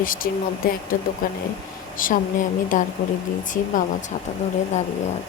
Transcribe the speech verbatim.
বৃষ্টির মধ্যে একটা দোকানের সামনে আমি দাঁড় করে দিয়েছি। বাবা ছাতা ধরে দাঁড়িয়ে আছে।